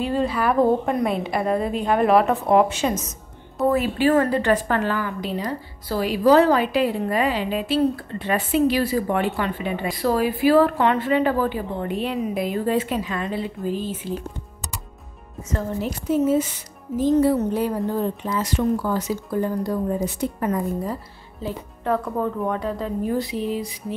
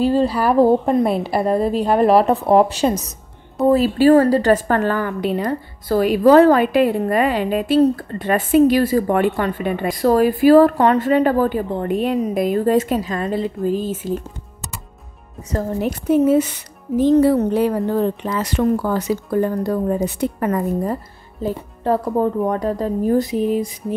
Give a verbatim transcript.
we will have an open mind, அதாவது we have a lot of options. ஓ இப்படியும் வந்து dress பண்ணலாம் அப்படின்னு. ஸோ இவால்வ் ஆகிட்டே இருங்க. And I think dressing gives your body confident, right? So if you are confident about your body and you guys can handle it very easily. So next thing is, நீங்கள் உங்களே வந்து ஒரு class room காசிப்குள்ளே வந்து உங்களை restrict பண்ணாதீங்க. Like talk about what are the new series